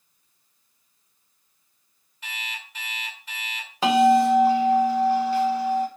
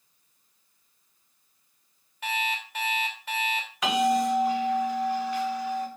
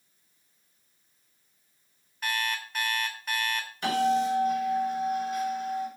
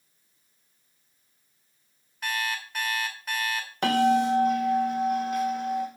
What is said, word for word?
(no speech)